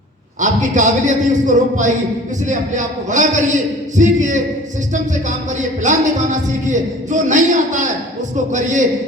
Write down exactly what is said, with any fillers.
आपकी काबिलियत ही उसको रोक पाएगी। इसलिए अपने आप को बड़ा करिए, सीखिए, सिस्टम से काम करिए, प्लान दिखाना सीखिए, जो नहीं आता है उसको करिए।